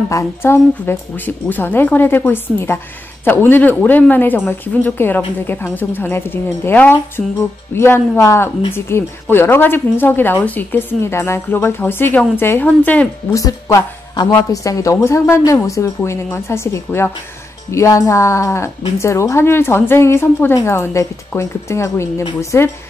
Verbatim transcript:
만 천구백오십오 선에 거래되고 있습니다. 자, 오늘은 오랜만에 정말 기분 좋게 여러분들께 방송 전해드리는데요. 중국 위안화 움직임, 뭐 여러가지 분석이 나올 수 있겠습니다만 글로벌 거시경제의 현재 모습과 암호화폐 시장이 너무 상반된 모습을 보이는 건 사실이고요. 위안화 문제로 환율 전쟁이 선포된 가운데 비트코인 급등하고 있는 모습,